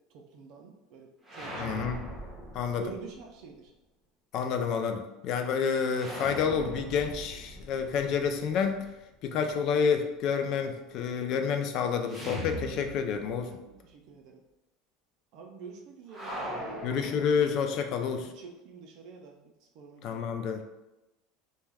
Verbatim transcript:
toplumdan böyle Hı hı. Anladım. düşer şeydir. Anladım, anladım. Yani böyle faydalı oldu. Bir genç e, penceresinden birkaç olayı görmem, e, görmemi sağladı bu sohbet. Teşekkür ederim Oğuz. Teşekkür ederim. Abi görüşmek üzere. Görüşürüz. Hoşça kal Oğuz. Çıkayım dışarıya da sporumu yapayım. Tamamdır.